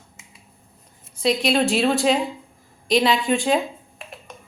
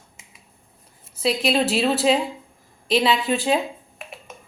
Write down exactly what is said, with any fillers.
શેકેલું જીરું છે એ નાખ્યું છે,